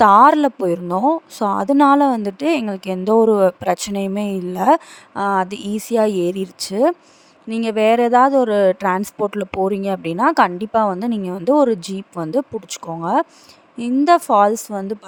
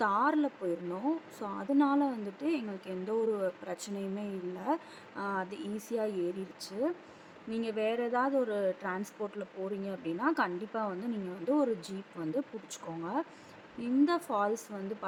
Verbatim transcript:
தாரில் போயிருந்தோம். ஸோ அதனால வந்துட்டு எங்களுக்கு எந்த ஒரு பிரச்சனையுமே இல்லை. அது ஈஸியாக ஏறிடுச்சு. நீங்கள் வேறு ஏதாவது ஒரு டிரான்ஸ்போர்ட்டில் போகிறீங்க அப்படின்னா கண்டிப்பாக வந்து நீங்கள் வந்து ஒரு ஜீப் வந்து பிடிச்சிக்கோங்க. இந்த ஃபால்ஸ் வந்து